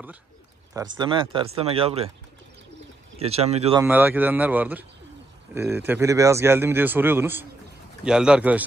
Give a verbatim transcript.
vardır. Tersleme, tersleme gel buraya. Geçen videodan merak edenler vardır. Ee, tepeli beyaz geldi mi diye soruyordunuz. Geldi arkadaşlar.